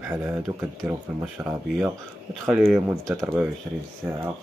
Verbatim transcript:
بحال هادو كديرهم في المشربية وتخليه لمدة ربعة وعشرين ساعة.